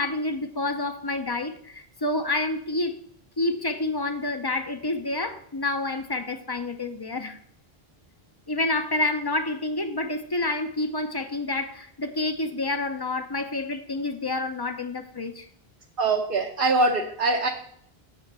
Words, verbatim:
having it because of my diet. So I am keep keep checking on the that it is there. Now I am satisfying it is there. Even after I am not eating it, but still I am keep on checking that the cake is there or not, my favorite thing is there or not in the fridge. Okay, I got it. I, I